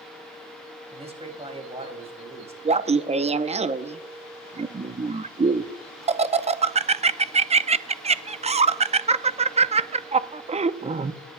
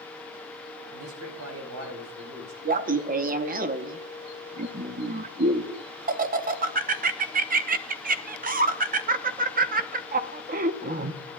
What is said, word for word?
What for you know?